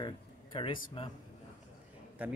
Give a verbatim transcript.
charisma